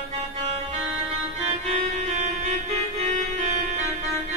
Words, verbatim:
(no speech)